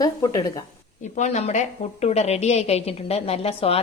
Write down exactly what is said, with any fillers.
പുട്ടെടുക്കാം. ഇപ്പോൾ നമ്മുടെ പുട്ട് ഇവിടെ റെഡിയായി കഴിഞ്ഞിട്ടുണ്ട്. നല്ല സ്വാദ്